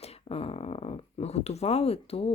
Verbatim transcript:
готували, то